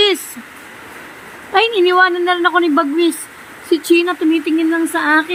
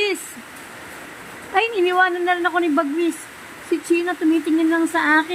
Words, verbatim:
Ay, iniwanan na rin ako ni Bagwis. Si Chino tumitingin lang sa akin.